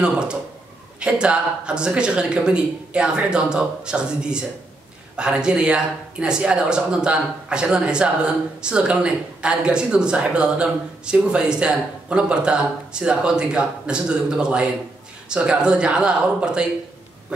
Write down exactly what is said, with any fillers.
إنه برتو حتى هذا زكاة شغل كبدي يعني في عدانته شخص ديسة وحرجينا إن سيادة ورسول عدنتان عشرة حسابا سيدا كلنا أرجعسيدو صاحب هذا الدم سيقول فايستان ونبرتان سيدا كونتينكا نسيتو ده كده بغلاين سيدا كأرض جعلها أو برتي